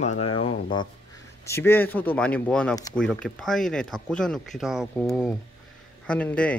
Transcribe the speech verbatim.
많아요. 막 집에서도 많이 모아놨고 이렇게 파일에 다 꽂아 놓기도 하고 하는데